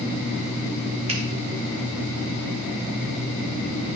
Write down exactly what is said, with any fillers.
(no speech)